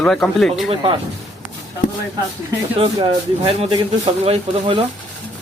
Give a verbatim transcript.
ভাই কমপ্লিট। সজল ভাই ফার্স্ট। সজল ভাই ফার্স্ট। দুই ভাইয়ের মধ্যে কিন্তু সজল ভাই প্রথম হলো।